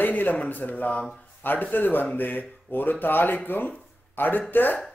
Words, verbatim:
நீளம்னு சொல்லலாம். அடுத்தது வந்து ஒரு தாலிக்கும் அடுத்த